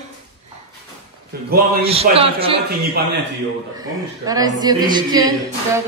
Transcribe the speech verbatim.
Главное не спать на кровати и не помять ее вот так, помнишь? Как раздеточки.